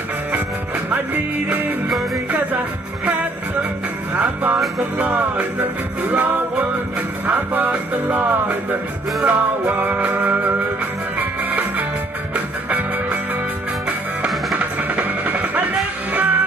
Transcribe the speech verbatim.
I needed money cause I had none. I fought the law and the law won. I fought the law and the law won.